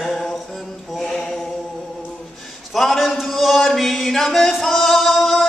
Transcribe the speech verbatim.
Och en po. Sparen tu armina me fa.